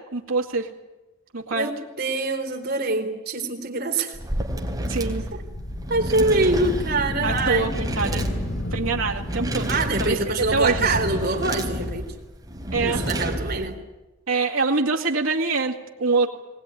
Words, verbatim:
um pôster no quarto. Meu Deus, adorei. Achei isso muito engraçado. Sim. Achei mesmo, cara. À toa, coitada. Foi enganada o tempo todo. Ah, de repente você apaixonou pela cara, não pela voz, de repente. É. Isso da cara também, né? É, ela me deu o C D da Nien, um outro.